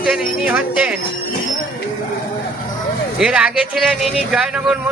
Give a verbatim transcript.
ইনি হচ্ছেন, এর আগে ছিলেন ইনি জয়নগর